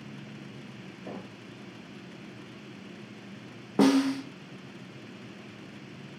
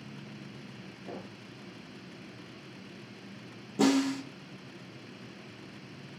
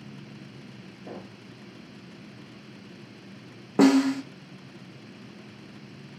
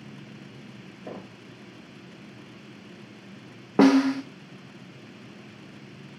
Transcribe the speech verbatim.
(no speech)